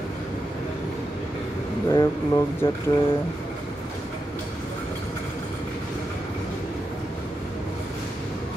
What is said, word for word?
যাই হোক, লোক যাতে